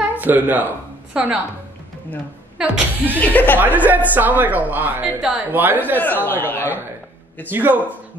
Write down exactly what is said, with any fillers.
So no. So no. No. No. Why does that sound like a lie? It does. Why does that sound like a lie? It's you go.